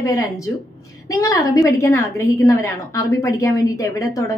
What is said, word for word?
പേര് അഞ്ജു. നിങ്ങൾ അറബി പഠിക്കാൻ ആഗ്രഹിക്കുന്നവരാണോ? അറബി പഠിക്കാൻ വേണ്ടിയിട്ട് എവിടെ തുടങ്ങും,